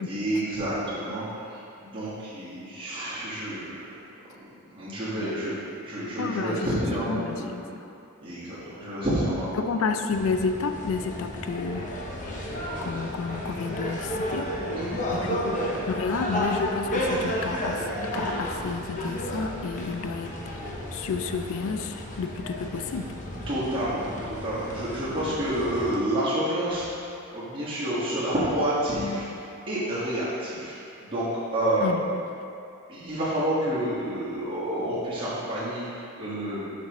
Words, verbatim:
Exactement. Donc i je je vais je je je je vais Voilà, c'est ce qu'on veut sincèrement dire. exactement, je vais sincèrement Donc, on va suivre les étapes, les étapes que qu'on qu'on qu'on vient de citer. Et puis, on verra. Mais je pense que c'est un cas assez, cas assez intéressant et il doit être sous surveillance le plus tôt que possible. Totalement, totalement. Je je pense que, heu, la surveillance, euh, bien sûr, sera proactive et réactive. Donc, heu, Mhm. il va falloir que, heu, on puisse accompagner le